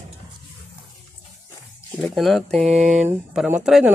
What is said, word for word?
Balik na natin para matry na